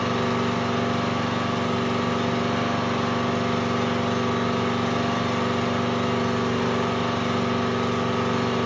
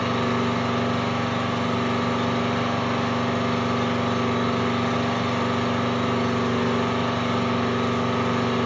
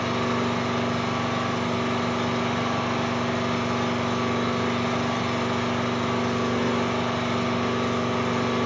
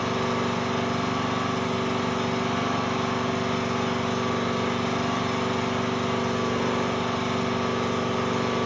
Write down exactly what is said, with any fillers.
(no speech)